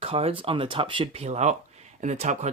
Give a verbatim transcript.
cards on the top should peel out, and the top card